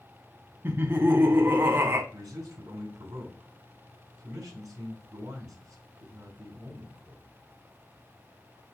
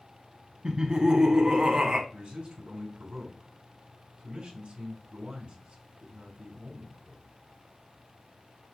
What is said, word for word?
Resist would only provoke. Submission seemed the wisest, but not the only course.